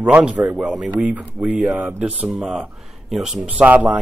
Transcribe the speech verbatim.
runs very well. I mean, we we uh, did some uh, you know some sideline